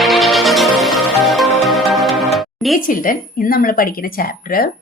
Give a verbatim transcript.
Dear children, ഇന്ന് നമ്മൾ പഠിക്കുന്ന ചാപ്റ്റർ